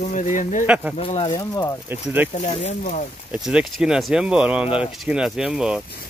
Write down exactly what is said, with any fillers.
Ko'ma deganda big'lari ham bor. Ichida kattalari ham bor. Ichida kichkinasi ham bor, mana bunaqa kichkinasi ham bor.